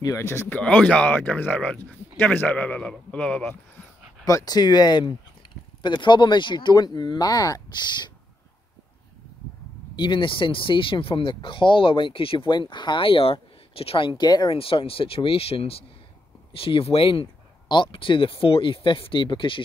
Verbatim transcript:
You are just going, oh yeah, give me that, give me that, blah, blah, blah, blah, blah. But to, um, but the problem is you don't match even the sensation from the collar because you've went higher to try and get her in certain situations. So you've went up to the forty, fifty because she's